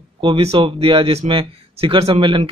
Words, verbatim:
को भी सौंप दिया, जिसमें शिखर सम्मेलन